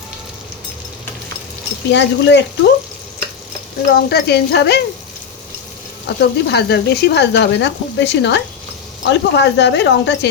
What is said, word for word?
পেঁয়াজগুলো একটু রঙটা চেঞ্জ হবে অত অবধি ভাজতে হবে, বেশি ভাজতে হবে না, খুব বেশি নয়, অল্প ভাজতে হবে, রঙটা চেঞ্জ